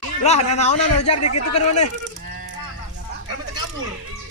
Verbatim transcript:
Lah, nanaon anu ujar di kitu kan mana? Kabur.